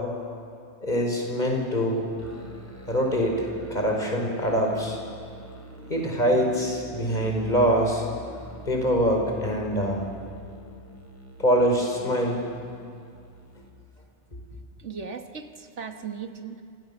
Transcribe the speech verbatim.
is meant to rotate, corruption adopts. It hides behind laws, paperwork, and uh, polished smile. Yes, it's fascinating.